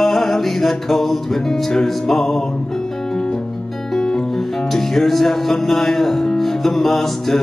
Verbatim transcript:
early that cold winter's morn, to hear Zephaniah the master